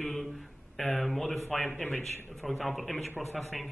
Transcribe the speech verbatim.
to uh, modify an image, for example, image processing.